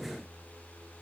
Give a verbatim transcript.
(no speech)